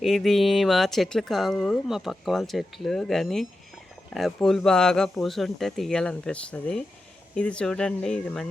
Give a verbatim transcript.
ఇది మా చెట్లు కావు, మా పక్క వాళ్ళ చెట్లు, కానీ పూలు బాగా పూసుంటే తీయాలనిపిస్తుంది. ఇది చూడండి, ఇది మంచి